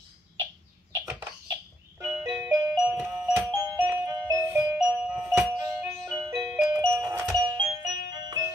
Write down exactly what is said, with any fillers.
(no speech)